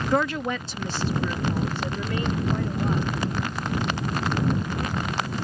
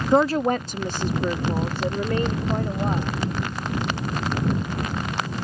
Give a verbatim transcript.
Georgia went to Missus Berthold's and remained quite a while.